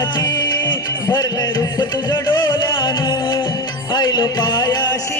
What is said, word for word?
भरलं रूप तुझं डोल्यानं आयलो पायाशी